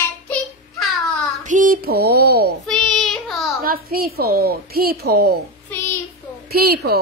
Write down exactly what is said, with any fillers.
TikTok. People. People. Not people. People. People. People.